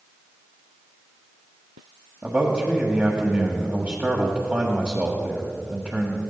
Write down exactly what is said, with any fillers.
About three in the afternoon, I was startled to find myself there, and turned